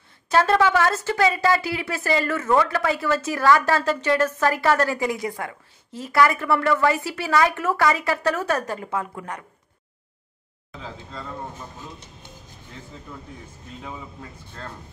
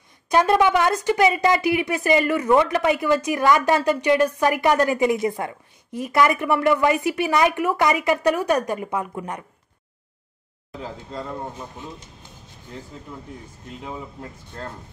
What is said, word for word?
Chandrababu arrest పేరిట TDP శ్రేణులు రోడ్లపైకి వచ్చి రాద్ధాంతం చేయడం సరికాదని తెలియజేశారు. ఈ కార్యక్రమంలో వైసీపీ నాయకులు, కార్యకర్తలు తదితరులు పాల్గొన్నారు. అధికారంలో ఉన్నప్పుడు చేసినటువంటి స్కిల్ డెవలప్మెంట్ స్కామ్